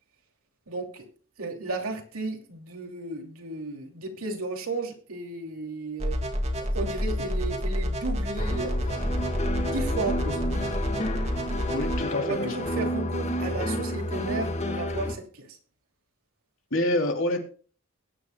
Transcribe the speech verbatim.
Donc, euh, la rareté de, de- des pièces de rechange est, on dirait, elle est, elle est doublée, euh, dix fois en plus. Oui, tout à fait. Donc, il faut faire recours à la société mère pour avoir cette pièce. Mais euh, honnêtement,